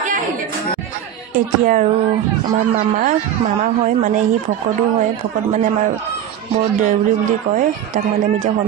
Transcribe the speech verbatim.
এতিয়া আৰু আমাৰ মামা মামা হয় মানে সি ভকতো হয় ভকত মানে আমাৰ বৰ দেউৰী বুলি কয় তাক মানে আমি এতিয়া